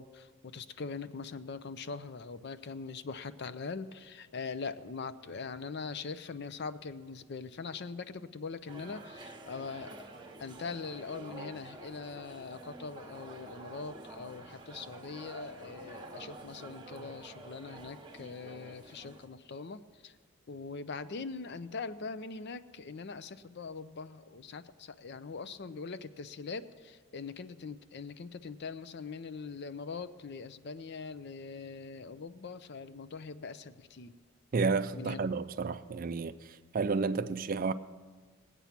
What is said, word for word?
وتستقر هناك مثلا بقى كام شهر او بقى كام اسبوع حتى على الاقل. آه لا مع يعني انا شايف ان هي صعبه كان بالنسبه لي، فانا عشان بقى كده كنت بقول لك ان انا آه انتقل الاول من هنا الى قطر او الامارات او حتى السعوديه، آه اشوف مثلا كده شغلانه هناك آه في شركه محترمه، وبعدين انتقل بقى من هناك ان انا اسافر بقى اوروبا. وساعات سا- يعني هو اصلا بيقول لك التسهيلات انك انت تنت... انك انت تنتقل مثلا من الامارات لاسبانيا لاوروبا، فالموضوع هيبقى اسهل بكتير هي من خطة هنا. حلوة بصراحة يعني، حلو إن أنت تمشيها